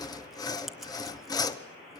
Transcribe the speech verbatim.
(no speech)